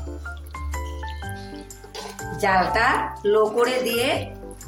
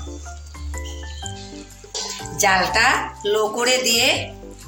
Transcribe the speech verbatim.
জালটা লো করে দিয়ে